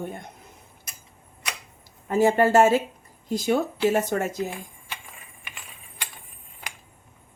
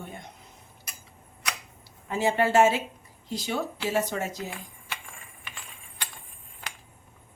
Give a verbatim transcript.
आणि आपल्याला डायरेक्ट ही शेव तेलात सोडायची आहे.